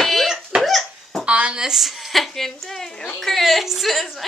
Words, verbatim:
on the second day of Christmas.